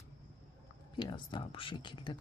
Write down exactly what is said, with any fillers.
Biraz daha bu şekilde